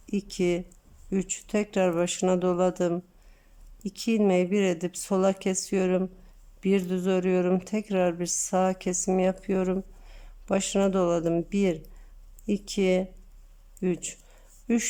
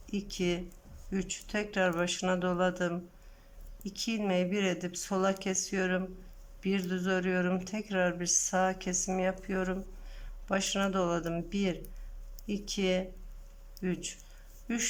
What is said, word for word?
iki, üç, tekrar başına doladım. iki ilmeği bir edip sola kesiyorum. Bir düz örüyorum. Tekrar bir sağ kesim yapıyorum. Başına doladım. bir, iki, üç. üç